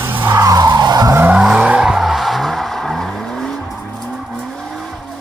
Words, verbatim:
(no speech)